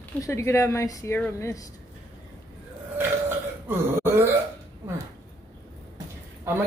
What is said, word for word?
Who said you could have my Sierra Mist?